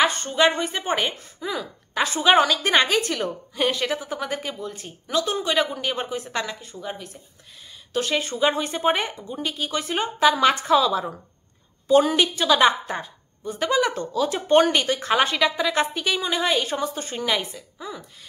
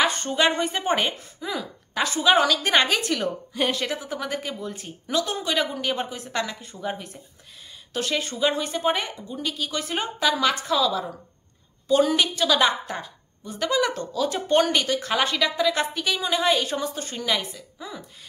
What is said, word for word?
তার সুগার হয়েছে পরে হুম তার সুগার অনেক দিন আগেই ছিল, সেটা তো তোমাদেরকে বলছি। নতুন কইরা গুন্ডি এবার কইছে তার নাকি সুগার হয়েছে। তো সেই সুগার হয়েছে পরে গুন্ডি কি কইছিল, তার মাছ খাওয়া বারণ। পণ্ডিত চোদা ডাক্তার, বুঝতে পারলা তো, ও হচ্ছে পণ্ডিত, ওই খালাসি ডাক্তারের কাছ থেকেই মনে হয় এই সমস্ত শূন্য আইছে। হুম